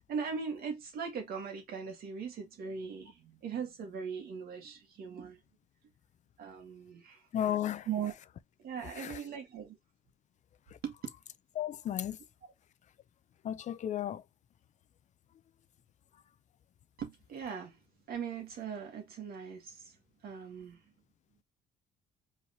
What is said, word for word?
And I mean, it's like a comedy kind of series. It's very, it has a very English humor. Um, Oh, yeah, I really like it. sounds nice. I'll check it out. Yeah, I mean, it's a, it's a nice, um,